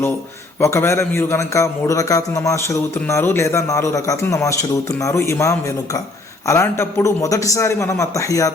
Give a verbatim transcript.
ఒకవేళ మీరు కనుక మూడు రకాతుల నమాజ్ చదువుతున్నారు లేదా నాలుగు రకాతుల నమాజ్ చదువుతున్నారు ఇమాం వెనుక, అలాంటప్పుడు మొదటిసారి మనం అత్తహియాత్